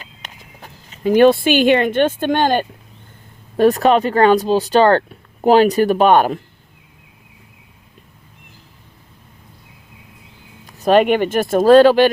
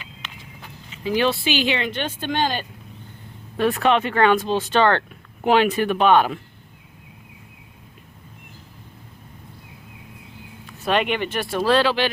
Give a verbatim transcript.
And you'll see here in just a minute, those coffee grounds will start going to the bottom. So I give it just a little bit